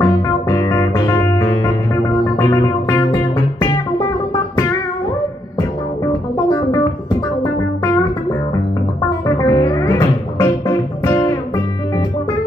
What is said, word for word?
(no speech)